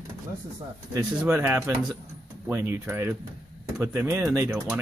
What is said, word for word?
This is what happens when you try to put them in and they don't want to